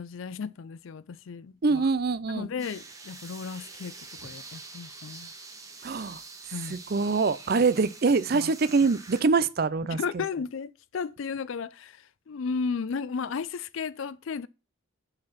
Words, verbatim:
の時代だったんですよ、私うんうは。んうんうん。なので、やっぱローラースケートとかやってましたね。すごい。あれで、え、最終的にできましたローラースケート。できたっていうのかな。うん、なんかまあアイススケート程度